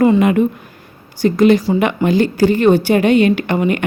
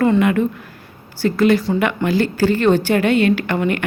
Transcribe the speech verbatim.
ఉన్నాడు, సిగ్గు లేకుండా మళ్ళీ తిరిగి వచ్చాడా ఏంటి అవని